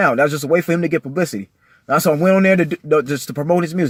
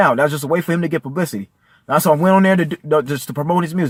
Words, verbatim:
That was just a way for him to get publicity. Now, so I went on there to do, just to promote his music.